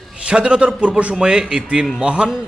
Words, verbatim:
স্বাধীনতার পূর্ব সময়ে এই তিন মহান